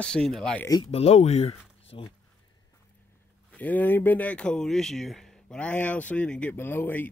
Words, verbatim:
I seen it like eight below here, so it ain't been that cold this year. But I have seen it get below eight.